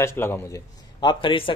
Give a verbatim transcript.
Best लगा मुझे। आप खरीद सकते